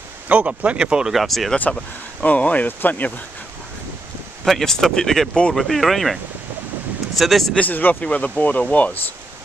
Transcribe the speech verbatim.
Oh, got plenty of photographs here. Let's have a... Oh, there's plenty of... Plenty of stuff here to get bored with here anyway. So this, this is roughly where the border was.